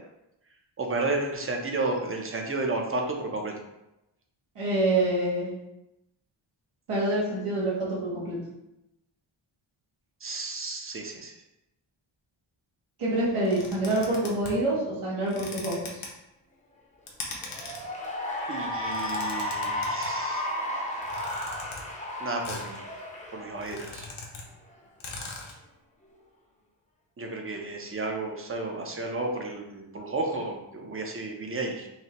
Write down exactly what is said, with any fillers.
O perder el sentido, del sentido del olfato por completo. Eh, perder el sentido del olfato por completo. Sí, sí, sí. ¿Qué preferís? ¿Sangrar por tus oídos o sangrar por tus ojos? Y... Nada, por, por mis oídos. Yo creo que si hago, salgo, hacer algo por, el, por los ojos, voy a ser Billie Eilish.